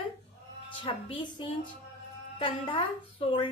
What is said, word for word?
छब्बीस इंच, कंधा शोल्डर